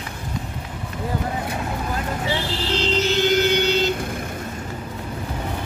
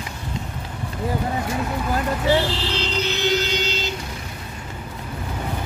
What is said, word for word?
এই ওখানে finishing point আছে।